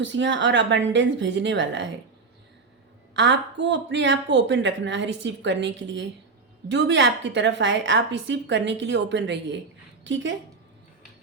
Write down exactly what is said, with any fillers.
खुशियाँ और अबंडेंस भेजने वाला है। आपको अपने आप को ओपन रखना है रिसीव करने के लिए। जो भी आपकी तरफ आए आप रिसीव करने के लिए ओपन रहिए, ठीक है।